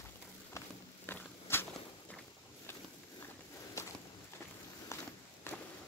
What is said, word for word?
(no speech)